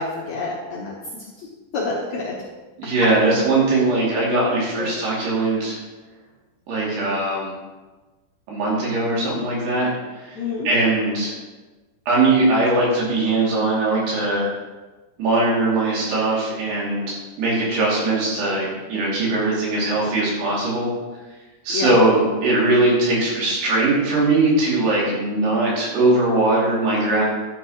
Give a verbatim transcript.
forget, and that's so that's good. Yeah, that's one thing, like, I got my first succulent, like, um, a month ago or something like that, Mhm. and I mean, I like to be hands-on, I like to monitor my stuff and make adjustments to, you know, keep everything as healthy as possible. Yeah. So, it really takes restraint for me to, like, not overwater my gra